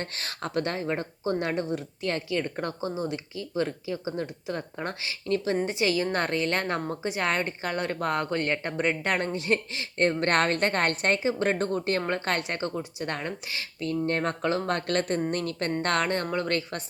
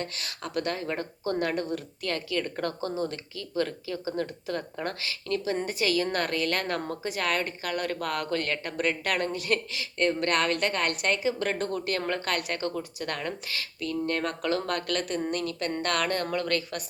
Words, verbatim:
അപ്പോൾ ഇതാ ഇവിടെ ഒക്കെ ഒന്നാണ്ട് വൃത്തിയാക്കി എടുക്കണമൊക്കെ ഒന്ന് ഒതുക്കി പെറുക്കിയൊക്കെ ഒന്ന് എടുത്ത് വെക്കണം. ഇനിയിപ്പോൾ എന്ത് ചെയ്യുമെന്ന് അറിയില്ല. നമുക്ക് ചായ കുടിക്കാനുള്ള ഒരു ഭാഗമില്ല കേട്ടോ. ബ്രെഡാണെങ്കിൽ രാവിലത്തെ കാൽച്ചായക്ക് ബ്രെഡ് കൂട്ടി നമ്മൾ കാൽച്ചായൊക്കെ കുടിച്ചതാണ്. പിന്നെ മക്കളും ബാക്കിയുള്ള തിന്ന് ഇനിയിപ്പോൾ എന്താണ് നമ്മൾ ബ്രേക്ക്ഫാസ്റ്റ്